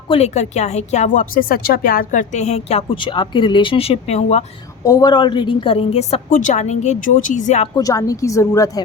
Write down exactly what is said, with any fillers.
को लेकर क्या है, क्या वो आपसे सच्चा प्यार करते हैं, क्या कुछ आपके रिलेशनशिप में हुआ, ओवरऑल रीडिंग करेंगे, सब कुछ जानेंगे जो चीज़ें आपको जानने की ज़रूरत है।